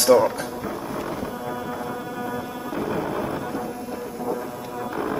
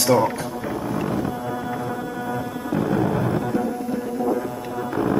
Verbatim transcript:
Stop.